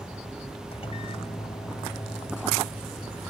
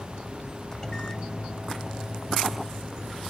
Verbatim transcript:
(no speech)